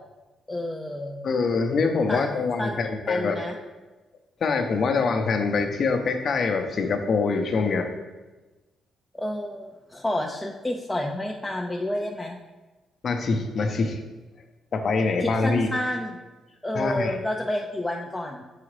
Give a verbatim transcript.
เออเออนี่ผมว่าจะวางแผนไปแบบใช่ผมว่าจะวางแผนไปเที่ยวใกล้ๆแบบสิงคโปร์อยู่ช่วงเนี้ยเออขอฉันติดสอยห้อยตามไปด้วยได้ไหมมาสิมาสิจะไปไหนทริปสับ้างดี้นๆเออใช่เราจะไปกี่วันก่อน